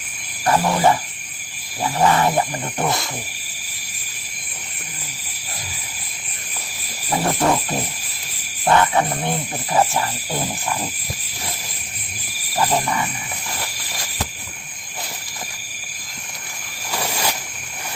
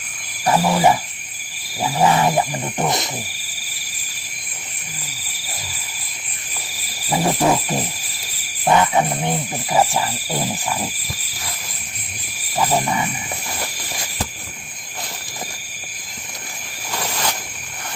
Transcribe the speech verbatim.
Kamulah yang layak menduduki. Menduduki, bahkan memimpin kerajaan ini, Sarip. Bagaimana?